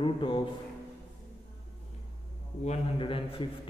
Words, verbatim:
root of one hundred fifty